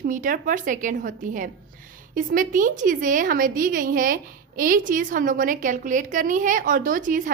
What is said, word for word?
Metre पर second होती है। इसमें तीन चीज़ें हमें दी गई हैं, एक चीज़ हम लोगों ने कैलकुलेट करनी है और दो चीज़